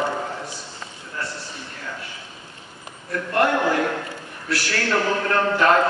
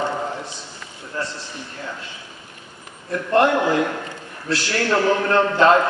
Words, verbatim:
archives with S S D cache. And finally, machined aluminum die